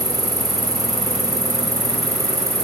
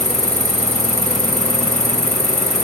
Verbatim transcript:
(no speech)